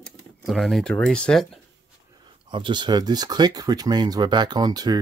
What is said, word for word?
that I need to reset. I've just heard this click, which means we're back onto